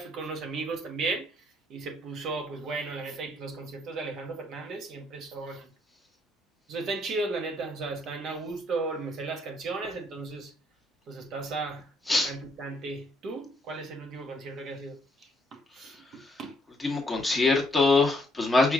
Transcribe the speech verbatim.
fui con unos amigos también y se puso, pues bueno, la neta, y los conciertos de Alejandro Fernández siempre son, o sea, están chidos, la neta, o sea, están a gusto, me sé las canciones, entonces, pues estás a cantante. ¿Tú? ¿Cuál es el último concierto que has ido? Último concierto, pues más bien